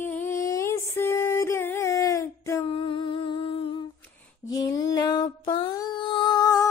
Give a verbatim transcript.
ரத்தம் எல்லா